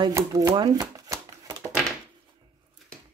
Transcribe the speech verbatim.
geboren.